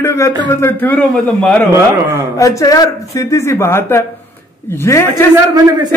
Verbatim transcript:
तो मतलब थ्यूरो मतलब मारो मारो। अच्छा यार सीधी सी बात है ये। अच्छा यार मैंने वैसे